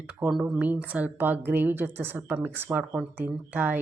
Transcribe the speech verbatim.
ಇಟ್ಕೊಂಡು ಮೀನು ಸ್ವಲ್ಪ ಗ್ರೇವಿ ಜೊತೆ ಸ್ವಲ್ಪ ಮಿಕ್ಸ್ ಮಾಡ್ಕೊಂಡು ತಿಂತಾ